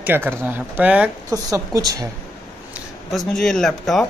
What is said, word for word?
क्या करना है, पैक तो सब कुछ है, बस मुझे ये लैपटॉप